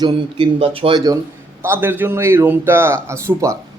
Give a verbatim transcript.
জন কিংবা ছয় জন তাদের জন্য এই রুমটা সুপার।